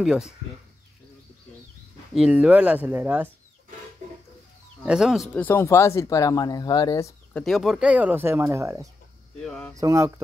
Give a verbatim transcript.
cambios y luego la aceleras. Eso son fáciles para manejar eso. Tío, ¿por qué yo lo sé manejar eso? Son autos.